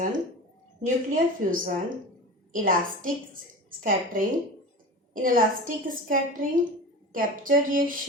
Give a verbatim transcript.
nuclear fusion, elastic scattering. In elastic scattering, capture reaction